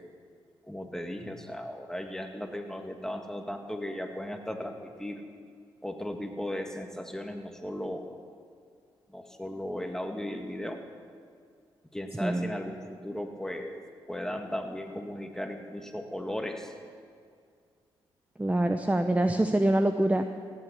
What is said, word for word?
como te dije, o sea, ahora ya la tecnología está avanzando tanto que ya pueden hasta transmitir otro tipo de sensaciones, no solo, no solo el audio y el video. Quién sabe mm. si en algún futuro pues, puedan también comunicar incluso olores. Claro, o sea, mira, eso sería una locura.